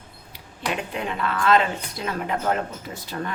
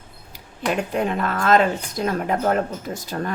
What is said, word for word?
எடுத்து நல்லா ஆற வச்சுட்டு நம்ம டப்பாவில் போட்டு வச்சிட்டோம்னா